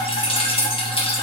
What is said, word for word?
(no speech)